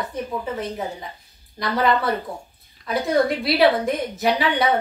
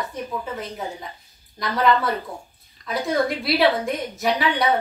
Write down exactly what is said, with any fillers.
போட்டு வைங்க, அதில் நம்பராமல் இருக்கும். அடுத்தது வந்து வீடை வந்து ஜன்னலில்